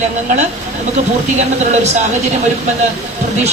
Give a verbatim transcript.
രംഗങ്ങൾ നമുക്ക് പൂർത്തീകരണത്തിനുള്ള ഒരു സാഹചര്യം ഒരുക്കുമെന്ന് പ്രതീക്ഷ